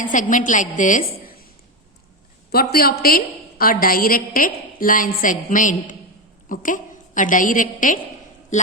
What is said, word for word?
segment like this, what we obtain? A directed line segment. Okay, a directed